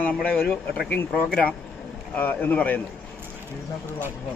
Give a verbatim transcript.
നമ്മുടെ ഒരു trekking programme എന്ന് പറയുന്നത്.